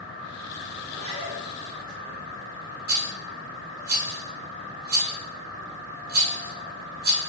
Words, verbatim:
(no speech)